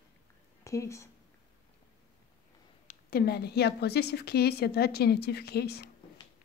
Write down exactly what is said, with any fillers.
case. Deməli, ya pozitiv case, ya da genitiv case.